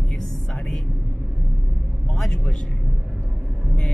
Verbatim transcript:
के साढ़े पाँच बजे मैं